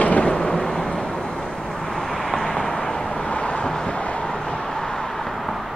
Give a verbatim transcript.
(no speech)